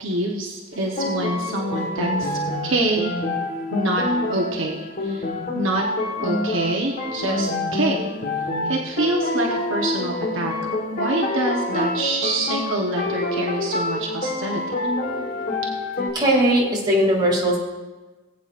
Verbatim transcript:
peeves is when someone texts K, not okay. Not okay, just K. It feels like a personal attack. Why does that sh- single letter carry so much hostility? K is the universal